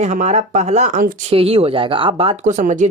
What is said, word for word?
हमारा पहला अंक छः ही हो जाएगा। आप बात को समझिए।